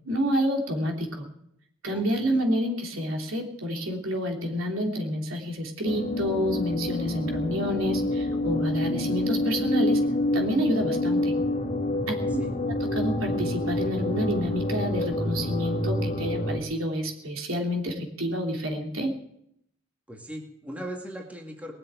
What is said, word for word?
No algo automático. Cambiar la manera en que se hace, por ejemplo, alternando entre mensajes escritos, menciones en reuniones o agradecimientos personales, también ayuda bastante. ¿A ti Sí. te ha tocado participar en alguna dinámica de reconocimiento que te haya parecido especialmente efectiva o diferente? Pues sí, una vez en la clínica